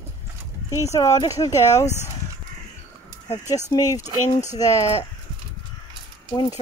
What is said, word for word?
These are our little girls, have just moved into their winter